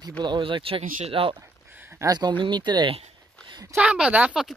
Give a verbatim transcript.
People that always like checking shit out. And that's gonna be me today. Talking about that fucking